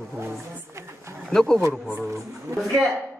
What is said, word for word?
नको करू फोडू